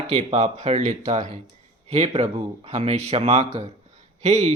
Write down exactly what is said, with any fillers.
के पाप हर लेता है। हे प्रभु, हमें क्षमा कर। हे